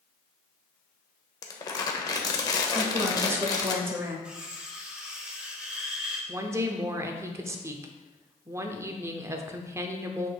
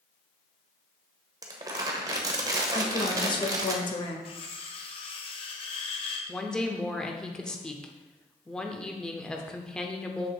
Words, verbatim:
Come on, let's switch lines around. One day more and he could speak. One evening of companionable